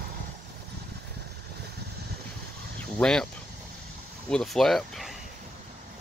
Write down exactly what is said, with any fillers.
ramp with a flap.